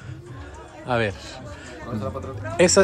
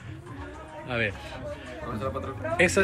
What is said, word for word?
A ver. ¿Dónde está la patrona? Esa